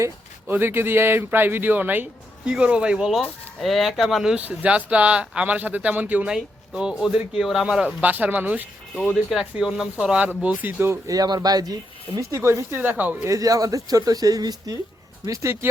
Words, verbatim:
ওদেরকে দিয়ে আমি প্রায় ভিডিও নাই, কি করবো ভাই বলো, একা মানুষ, জাস্ট আমার সাথে তেমন কেউ নাই, তো ওদেরকে ওরা আমার বাসার মানুষ, তো ওদেরকে রাখছি, ওর নাম সরার বলছি। তো এই আমার বাইজি মিষ্টি, কই মিষ্টি দেখাও, এই যে আমাদের ছোট সেই মিষ্টি, মিষ্টি কি